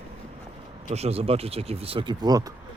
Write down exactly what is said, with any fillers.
Proszę zobaczyć, jaki wysoki płot